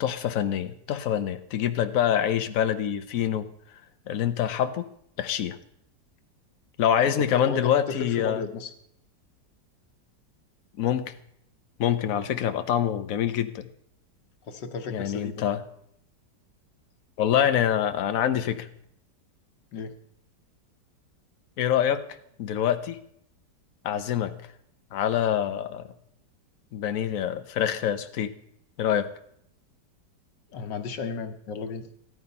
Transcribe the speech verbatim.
تحفة فنية تحفة فنية. تجيب لك بقى عيش بلدي فينو اللي انت حابه، احشيها. لو عايزني كمان جربتها في دلوقتي فلفل آه، ابيض مثلا؟ ممكن. ممكن على فكرة يبقى طعمه جميل جدا. حسيتها فكره يعني سليمه يعني. انت، والله انا انا عندي فكرة. ايه؟ ايه رأيك دلوقتي اعزمك على بانيه فراخ سوتيه؟ ايه رأيك؟ انا ما عنديش اي مانع، يلا بينا.